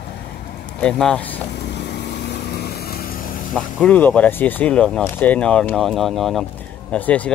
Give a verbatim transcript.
es más, más crudo, por así decirlo. No sé, no, no, no, no, no, no sé decirlo.